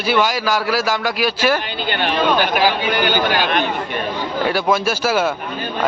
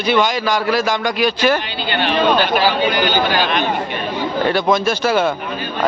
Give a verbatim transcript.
বলছি ভাই নারকেলের দামটা কি হচ্ছে? এটা পঞ্চাশ টাকা।